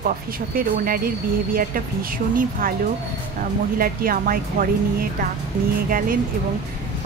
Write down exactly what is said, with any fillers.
Coffee শপের ওনারের বিহেভিয়ারটা ভীষণই ভালো। মহিলাটি আমায় ঘরে নিয়ে ডাক নিয়ে গেলেন এবং